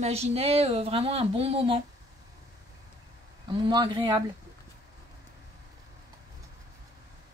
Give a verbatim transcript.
Imaginez euh, vraiment un bon moment. Un moment agréable.